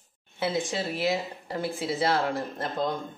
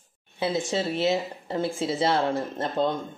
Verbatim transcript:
എൻ്റെ ചെറിയ മിക്സിയുടെ ജാറാണ്. അപ്പോൾ